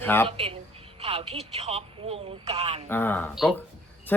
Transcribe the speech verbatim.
ซึ่งก็เป็นข่าวที่ช็อกวงการอ่าก็